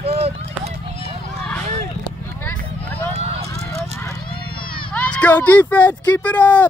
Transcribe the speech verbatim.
Let's go defense, keep it up!